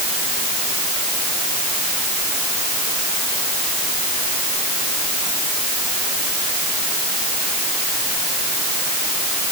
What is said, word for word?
(no speech)